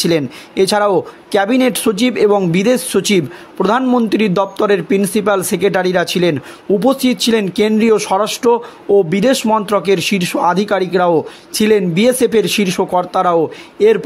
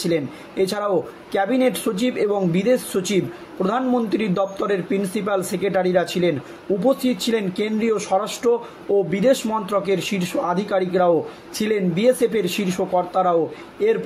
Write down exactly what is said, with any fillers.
ছিলেন। এছাড়াও ক্যাবিনেট সচিব এবং বিদেশ সচিব, প্রধানমন্ত্রীর দপ্তরের প্রিন্সিপাল সেক্রেটারিরা ছিলেন। উপস্থিত ছিলেন কেন্দ্রীয় স্বরাষ্ট্র ও বিদেশ মন্ত্রকের শীর্ষ আধিকারিকরাও ছিলেন, বিএসএফের শীর্ষ কর্তারাও। এর